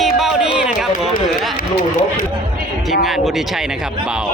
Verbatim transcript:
เบ้าดีนะครับผมทีมงานบุญชัยนะครับเบา